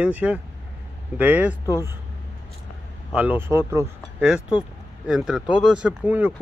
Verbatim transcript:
de estos a los otros. Estos, entre todo ese puño